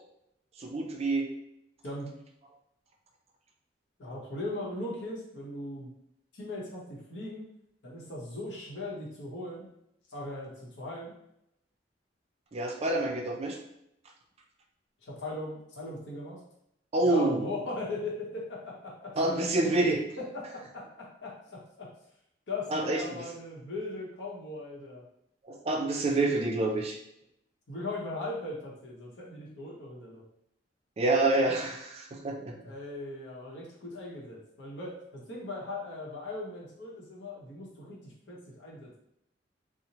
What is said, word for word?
so gut wie. Dann, ja, das Problem am Look ist, wenn du Teammates hast, die fliegen, dann ist das so schwer, die zu holen, aber zu, zu heilen. Ja, Spider-Man geht auf mich. Ich hab Heilung, Heilungsding gemacht. Oh! Ja, hat ein bisschen weh. Das hat echt ein bisschen. Eine wilde Kombo, Alter. Das hat ein bisschen weh für die, glaube ich. Zum Glück habe ich meine Halbwelt platziert, sonst hätten die nicht geholt noch hinterher. Ja, ja. Ey, aber richtig gut eingesetzt. Weil das Ding bei, äh, bei Iron Mans Ult ist immer, die musst du richtig plötzlich einsetzen.